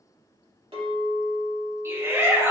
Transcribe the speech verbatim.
Yeah!